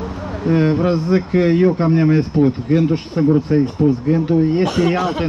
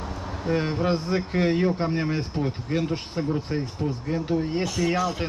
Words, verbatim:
Vreau să zic, eu cam ne-am spus, gândul și singur ți-ai spus gândul, este altă